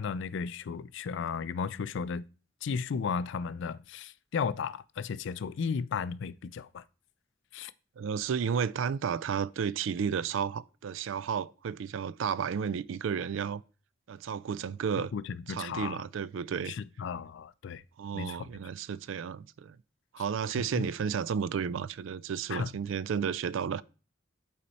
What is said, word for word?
的那个球球啊、羽毛球手的技术啊，他们的吊打，而且节奏一般会比较慢。呃，是因为单打它对体力的消耗的消耗会比较大吧？因为你一个人要呃照顾整个顾整个场地嘛，场对不对？是啊、对，没错哦，原来没错。是这样子。好啦，谢谢你分享这么多羽毛球的知识，我今天真的学到了。